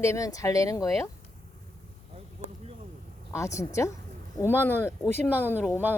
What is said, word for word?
내면 잘 내는 거예요? 아, 그거는 훌륭한 거죠. 아, 진짜? 오만 원, 오십만 원으로 오만 원